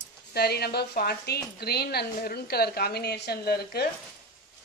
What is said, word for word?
saree number forty green and maroon color combination la irukku.